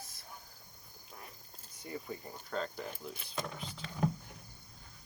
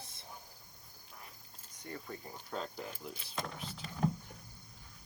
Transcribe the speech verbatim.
Let's see if we can crack that loose first.